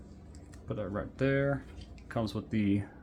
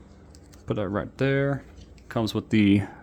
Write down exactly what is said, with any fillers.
Put that right there. Comes with the